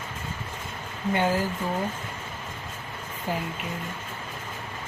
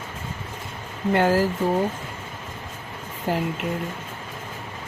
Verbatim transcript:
Marriage of Central